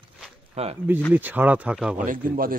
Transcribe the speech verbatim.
হ্যাঁ বিজলি ছাড়া থাকা অনেকদিন বাদে